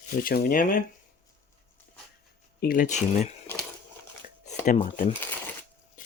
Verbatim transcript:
wyciągniemy i lecimy z tematem.